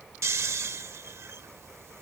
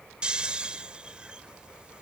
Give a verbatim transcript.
(no speech)